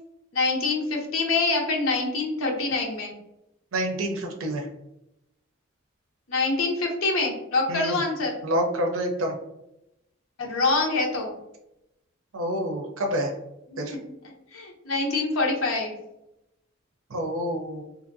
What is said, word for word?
Nineteen fifty में या फिर नाइनटीन थर्टी नाइन में? नाइनटीन फिफ्टी में। नाइनटीन फिफ्टी में लॉक कर दो आंसर? लॉक कर दो एकदम। रॉन्ग है तो। ओह कब है? Nineteen forty five. ओह